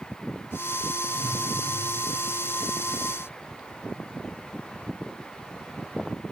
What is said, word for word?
(no speech)